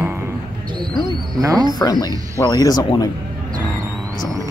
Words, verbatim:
Really? No? Friendly. Well, he doesn't want to... doesn't want to